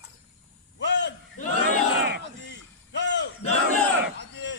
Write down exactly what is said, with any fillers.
One. Dawla. Adi. Go. Dawla. Adi.